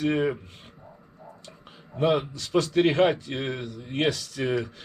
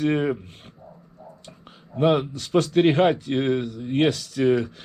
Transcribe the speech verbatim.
на спостерігати є